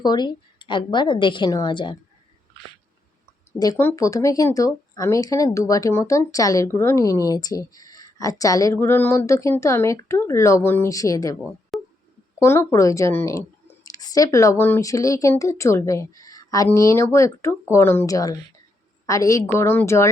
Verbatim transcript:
করি একবার দেখে নেওয়া যাক। দেখুন প্রথমে কিন্তু আমি এখানে দু বাটি মতন চালের গুঁড়ো নিয়ে নিয়েছি, আর চালের গুঁড়োর মধ্যে কিন্তু আমি একটু লবণ মিশিয়ে দেব। কোনো প্রয়োজন নেই, স্রেফ লবণ মিশিলেই কিন্তু চলবে। আর নিয়ে নেব একটু গরম জল, আর এই গরম জল